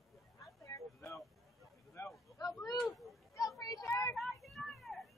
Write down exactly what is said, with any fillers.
Out there. Go Blue! Go Frazier!